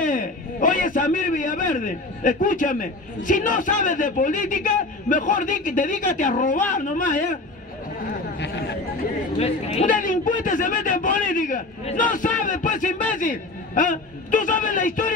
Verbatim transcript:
Oye, Samir Villaverde, escúchame, si no sabes de política, mejor dedícate a robar nomás, ¿ya? Un delincuente se mete en política, no sabes, pues, imbécil, ¿ah? Tú sabes la historia.